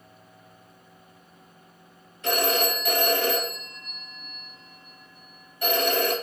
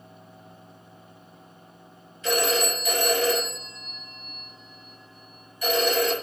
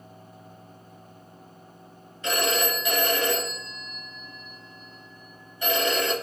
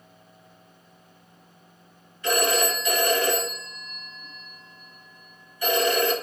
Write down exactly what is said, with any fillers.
(no speech)